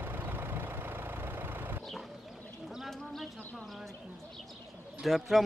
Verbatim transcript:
Deprem